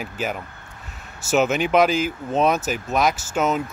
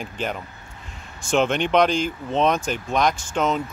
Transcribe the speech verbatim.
get them. So if anybody wants a Blackstone